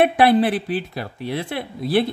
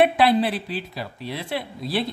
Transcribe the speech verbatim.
एक टाइम में रिपीट करती है। जैसे ये